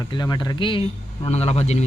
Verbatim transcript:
కిలోమీటర్కి రెండు వందల పద్దెనిమిది